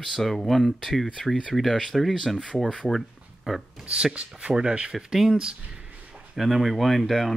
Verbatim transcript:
So one, two, three, three dash thirties and four, four, or six, four dash fifteens. And then we wind down